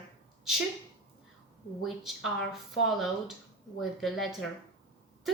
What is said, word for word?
ch, which are followed with the letter